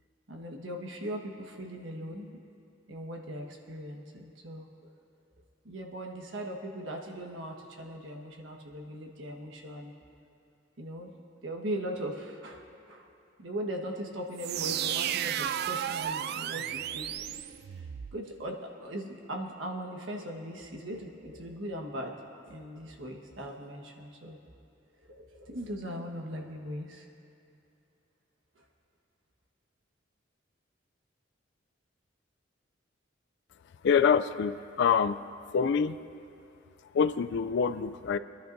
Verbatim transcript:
and there will be fewer people feeling alone in what they're experiencing. So yeah, but on the side of people that actually don't know how to channel their emotion, how to regulate their emotion, you know, there will be a lot of the way there's nothing stopping everybody from asking us a question on what you feel. Good. on- it's- I'm, I'm on the fence on this. It's going to it will be good and bad in these ways that I've mentioned. So I think those are one of like the ways. Yeah, that's good. Um, for me, what would the world look like?